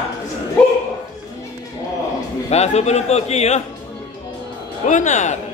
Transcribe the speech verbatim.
Passou por um pouquinho, ó. Por nada.